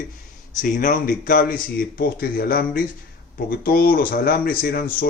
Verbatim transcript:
se llenaron de cables y de postes de alambres, porque todos los alambres eran solamente